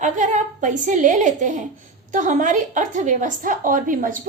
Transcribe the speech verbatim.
अगर आप पैसे ले लेते हैं तो हमारी अर्थव्यवस्था और भी मजबूत